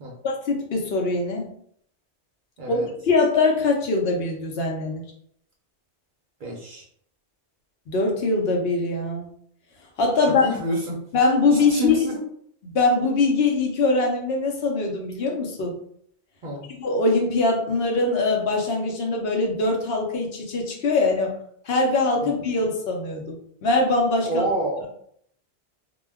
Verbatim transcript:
Heh, Basit bir soru yine. evet. Olimpiyatlar kaç yılda bir düzenlenir? Beş. Dört yılda bir ya. Hatta ben Şaka yapıyorsun. ben bu Ciddi bilgiyi misin? ben bu bilgiyi ilk öğrendiğimde ne sanıyordum biliyor musun? Hı. Bu olimpiyatların e, başlangıçlarında böyle dört halka iç içe çıkıyor ya. Yani her bir halka Hı. bir yıl sanıyordum. Ver bambaşka. Oo.